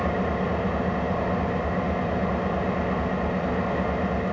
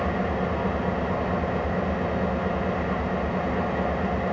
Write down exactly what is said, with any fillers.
(no speech)